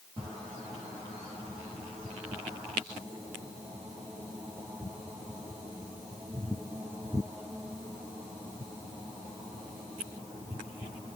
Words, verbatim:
(no speech)